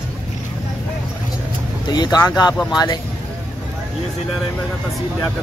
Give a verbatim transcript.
तो ये कहाँ का आपका माल है? ये जिला रहमत का तहसील लियाकत